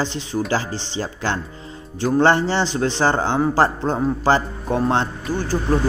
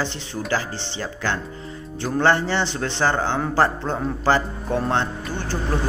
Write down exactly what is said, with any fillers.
masih sudah disiapkan. Jumlahnya sebesar empat puluh empat koma tujuh dua